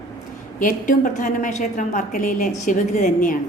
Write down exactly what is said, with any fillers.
ഏറ്റവും പ്രധാനമായ ക്ഷേത്രം വർക്കലയിലെ ശിവഗിരി തന്നെയാണ്.